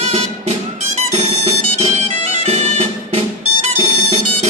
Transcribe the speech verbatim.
(no speech)